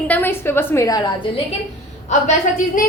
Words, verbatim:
में इस पे बस मेरा राज है। लेकिन अब वैसा चीज़ नहीं